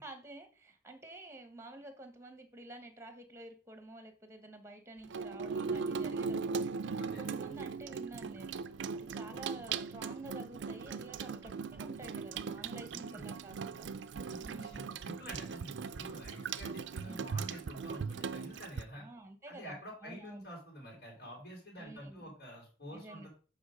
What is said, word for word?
అదే. అంటే మామూలుగా కొంతమంది ఇప్పుడు ఇలానే ట్రాఫిక్‌లో ఇరుక్కోవడమో, లేకపోతే ఏదన్నా బయట నుంచి రావడం ఇలాంటివి జరిగేటప్పుడు కొంతమంది అంటే విన్నాను నేను. అవి చాలా స్ట్రాంగ్‌గా తగులుతాయి. అది కాక అవి గట్టిగుంటాయట గదా! మామూలు ఐస్ ముక్కల్లా కాకుండా. ముక్కలండి అది. ఇప్పుడు ఐస్ గడ్డకి వాటర్ ఎంత ఉందో కొంచెం తగ్గుతాది గదా! ఆ! అంతే అది గదా! ఎక్కడో పైనుంచి అవునవును. వస్తది మరి. క ఆబ్వియస్‌లీ దాన్ని తగ్గ హ్మ్. ఒక ఫోర్స్ నిజంగా. ఉంటది.